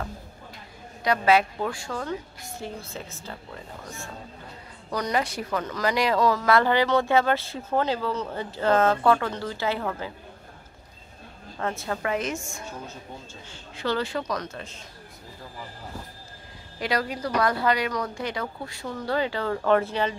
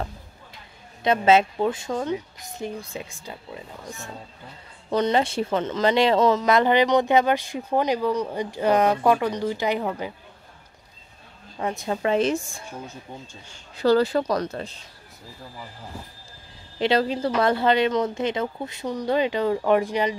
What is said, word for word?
এটা back portion, sleeves extra করে দেওয়া আছে, ওন্না শিফন, মানে ও মালহারের মধ্যে আবার শিফন এবং কটন দুইটাই হবে। আচ্ছা, প্রাইস ষোলোশো পঞ্চাশ। এটাও কিন্তু মালহারের মধ্যে, এটাও খুব সুন্দর, এটাও অরিজিনাল